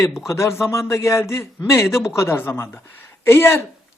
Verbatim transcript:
bu kadar zamanda geldi. M de bu kadar zamanda. Eğer